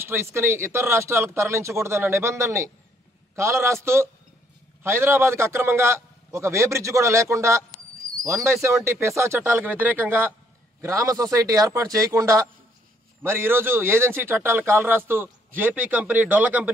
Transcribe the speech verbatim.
ఇసుకని ఇతర రాష్ట్రాలకు తరలించకూడదన్న నిబంధనని కాలరాస్తూ హైదరాబాద్కి అక్రమంగా ఒక వే బ్రిడ్జ్ కూడా లేకుండా వన్ బై సెవెంటీ పెసా చట్టాలకు వ్యతిరేకంగా గ్రామ సొసైటీ ఏర్పాటు చేయకుండా మరి ఈరోజు ఏజెన్సీ చట్టాలను కాలరాస్తూ జేపీ కంపెనీ డొల్ల కంపెనీ